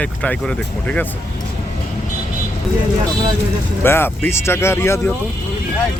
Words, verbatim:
একটু ট্রাই করে দেখবো, ঠিক আছে ভাইয়া? বিশ টাকা রিয়া দিও তো।